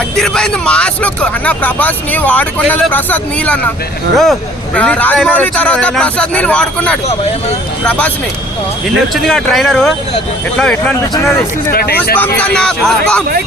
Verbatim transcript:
అదిరిపోయింది mass look అన్న. ప్రభాస్ ని వాడుకున్నది ప్రసాద్ నీల్ అన్న. రాజమౌళి తర్వాత ప్రసాద్ నీల్ వాడుకున్నాడు ప్రభాస్ ని. నిన్న వచ్చింది ట్రైలర్ ఎట్లా ఎట్లా అనిపించింది?